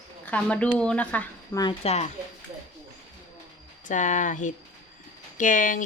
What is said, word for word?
ค่ะมาดูนะคะมาจ้าจ้าเห็ดแกง